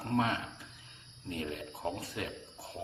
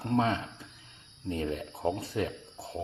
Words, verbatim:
มากนี่แหละของเสียบ